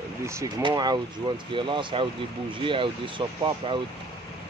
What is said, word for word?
لي سيغمون، عاود جوانت كيلاص، عاود لي بوجي، عاود لي سوباب، عاود